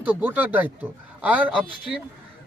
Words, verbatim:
তো গোটার দায়িত্ব। আর আপস্ট্রিম